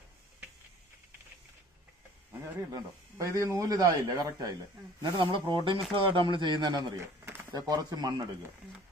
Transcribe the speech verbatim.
അറിയില്ലല്ലോ. അപ്പൊ ഇത് നൂല് ഇതായില്ലേ, കറക്റ്റ് ആയില്ലേ. എന്നിട്ട് നമ്മള് പ്രോട്ടീൻ മിശ്രിതമായിട്ട് നമ്മൾ ചെയ്യുന്ന എന്നാന്നറിയോ, കുറച്ച് മണ്ണെടുക്കുക,